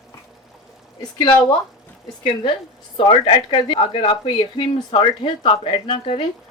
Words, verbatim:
इसके अलावा इसके अंदर सॉल्ट ऐड कर दें। अगर आपको यखनी में सॉल्ट है तो आप ऐड ना करें,